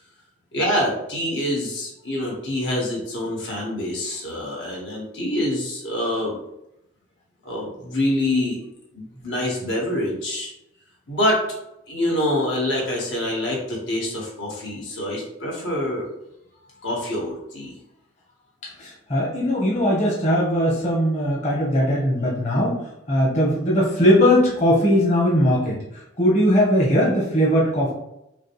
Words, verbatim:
Yeah, tea is, you know, tea has its own fan base, uh, and, and tea is uh, a really nice beverage. But, you know, uh, like I said, I like the taste of coffee, so I prefer coffee over tea. Uh, you know, you know, I just have uh, some uh, kind of that, and but now uh, the, the the flavored coffee is now in market. Could you have uh, here the flavored coffee?